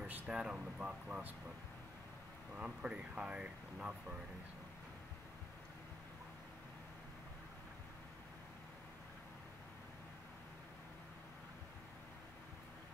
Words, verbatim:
stat on the backlash, but well, I'm pretty high enough already. So.